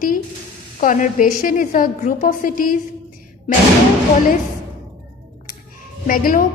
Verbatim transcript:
T. Conurbation is a group of cities. Megalopolis. Megalopolis